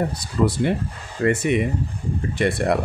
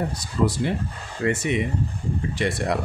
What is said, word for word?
స్క్రూస్ని వేసి ఫిట్ చేసేయాలి.